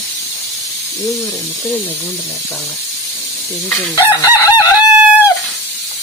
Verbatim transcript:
இவங்க ரெண்டு பேரும் இந்த கூண்டில் இருக்காங்க.